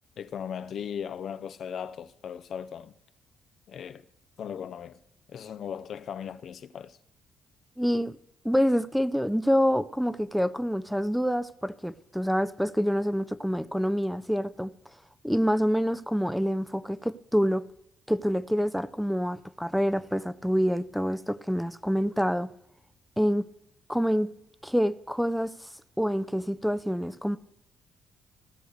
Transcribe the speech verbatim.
econometría, alguna cosa de datos para usar con, eh, con lo económico. Esos son como los tres caminos principales. Y pues es que yo, yo como que quedo con muchas dudas porque tú sabes pues que yo no sé mucho como de economía, ¿cierto? Y más o menos como el enfoque que tú lo, que tú le quieres dar como a tu carrera, pues a tu vida y todo esto que me has comentado, en como en qué cosas o en qué situaciones como